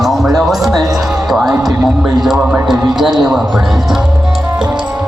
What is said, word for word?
ન મળ્યા હોત ને તો અહીંથી મુંબઈ જવા માટે વિઝા લેવા પડે.